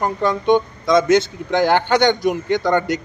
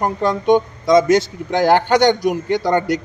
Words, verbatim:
সংক্রান্ত তারা বেশ কিছু প্রায় এক হাজার জনকে তারা